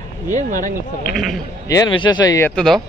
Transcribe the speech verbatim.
ಏನು ಮಾಡಂಗಿಲ್ಲ ಸರ್. ಏನು ವಿಶೇಷ ಈ ಎತ್ತದು?